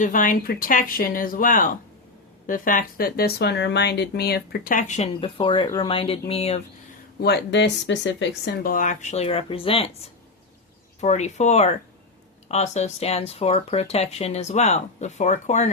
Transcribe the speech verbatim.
divine protection as well. The fact that this one reminded me of protection before it reminded me of what this specific symbol actually represents. forty-four also stands for protection as well. The four corners